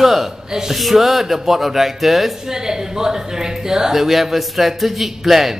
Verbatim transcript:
Assure, assure the board of directors assure that the board of directors that we have a strategic plan